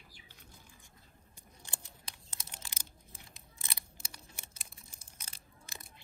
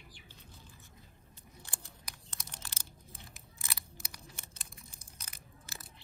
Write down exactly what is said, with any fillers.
(no speech)